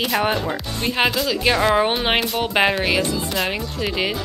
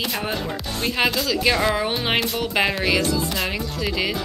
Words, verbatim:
how it works. We had to get our own nine volt battery as it's not included.